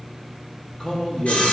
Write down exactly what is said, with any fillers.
Call your